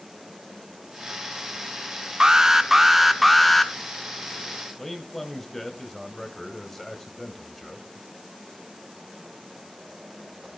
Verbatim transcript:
Claim Fleming's death is on record as accidental, Judge.